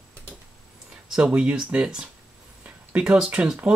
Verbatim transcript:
So we use this. Because transport